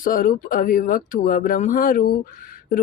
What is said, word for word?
स्वरूप अभिव्यक्त हुआ। ब्रह्मा रू